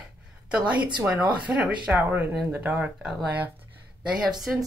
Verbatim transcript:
the lights went off and I was showering in the dark. I laughed. They have since